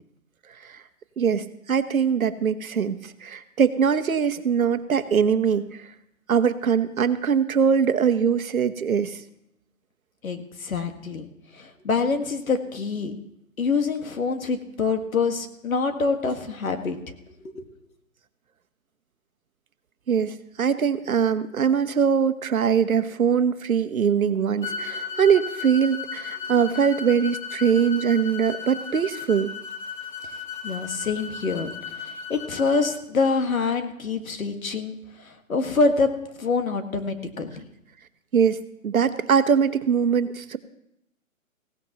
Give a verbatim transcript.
Yes, I think that makes sense. Technology is not the enemy, our con- uncontrolled uh, usage is. Exactly. Balance is the key. Using phones with purpose, not out of habit. Yes, I think um, I'm also tried a phone-free evening once, and it felt uh, felt very strange and uh, but peaceful. Yeah, same here. At first, the hand keeps reaching for the phone automatically. Yes, that automatic movement